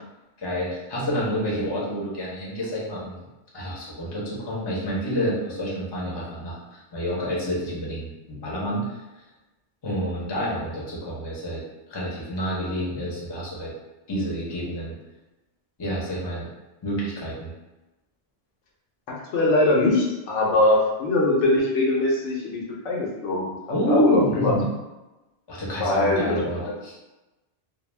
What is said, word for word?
Geil. Hast du dann irgendwelche Orte, wo du gerne hingehst, sage ich mal, um einfach so runterzukommen? Weil ich meine, viele aus Deutschland fahren ja auch einfach nach Mallorca, jetzt nicht unbedingt 'n Ballermann und da einfach runterzukommen, weil's halt relativ nah gelegen ist und da hast du halt diese gegebenen, ja, sage ich mal, Möglichkeiten. Aktuell leider nicht, aber früher bin ich regelmäßig in die Türkei geflogen und habe da Urlaub Oh, gemacht. mhm. Ach, Türkei ist auch 'n Weil geiler Ort.